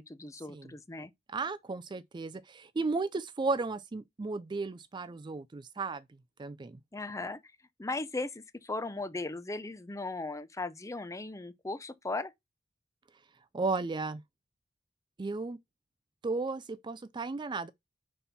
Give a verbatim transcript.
dos Sim. outros, né. Ah, com certeza. E muitos foram, assim, modelos para os outros, sabe, também. Aham. Mas esses que foram modelos, eles não faziam nenhum curso fora? Olha, eu tô assim, posso estar enganada.